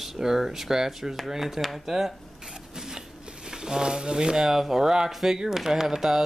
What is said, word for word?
or scratchers or anything like that. Uh, then we have a rock figure, which I have a thousand.